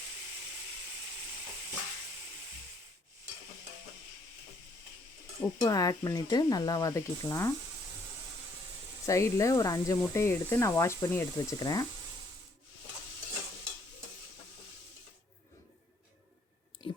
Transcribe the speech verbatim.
உப்பு ஆட் பண்ணிவிட்டு நல்லா வதக்கிக்கலாம். சைடில் ஒரு அஞ்சு முட்டையை எடுத்து நான் வாஷ் பண்ணி எடுத்து வச்சுக்கிறேன்.